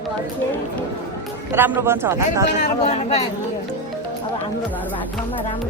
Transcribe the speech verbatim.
राम्रो बन्छ होला नि त। अब हाम्रो घर भाग्यमा राम्रो